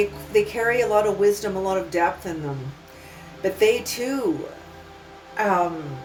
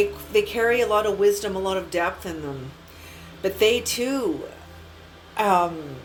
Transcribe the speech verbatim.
They carry a lot of wisdom, a lot of depth in them. But they too, um,